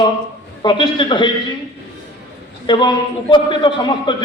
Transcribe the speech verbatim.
ପ୍ରତିଷ୍ଠିତ ହେଇଛି ଏବଂ ଉପସ୍ଥିତ ସମସ୍ତ